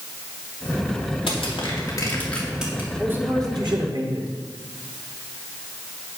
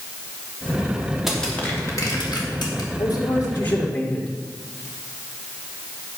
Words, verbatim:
I suppose you should have made it.